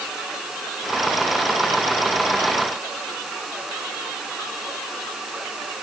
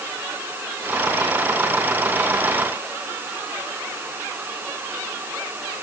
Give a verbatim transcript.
(no speech)